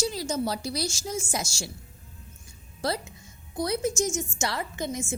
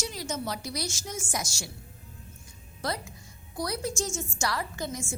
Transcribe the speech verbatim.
continue the motivational session. But कोई भी चीज़ start करने से